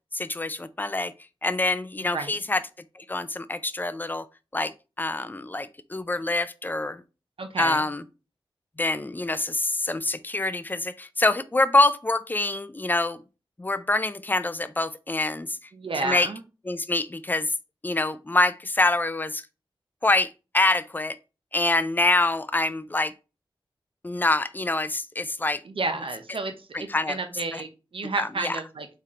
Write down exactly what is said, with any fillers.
situation with my leg, and then, you know, Right. he's had to take on some extra little, like, um, like Uber, Lyft, or, Okay. um, then, you know, s some security visit so h we're both working, you know, we're burning the candles at both ends to Yeah. make things meet because, you know, my c salary was quite adequate, and now I'm, like, not, you know, it's it's like it's Yeah, so it's different it's kind of been a s big you have income, kind yeah. of, like